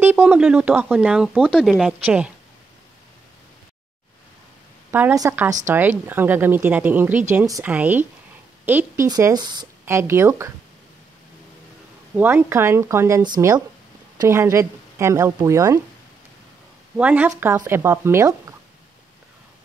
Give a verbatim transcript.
Today po magluluto ako ng puto de leche. Para sa custard, ang gagamitin nating ingredients ay eight pieces egg yolk, one can condensed milk, three hundred milliliters po yun, one half cup evap milk,